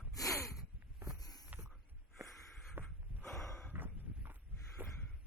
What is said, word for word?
(no speech)